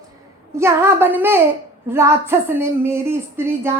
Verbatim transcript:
यहाँ वन में राक्षस ने मेरी स्त्री जान